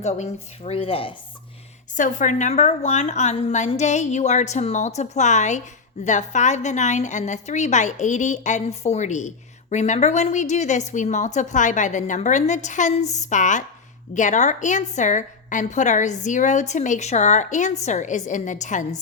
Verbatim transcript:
going through this. So for number one, on Monday, you are to multiply the five, the nine, and the three by eighty and forty. Remember, when we do this, we multiply by the number in the tens spot, get our answer, and put our zero to make sure our answer is in the tens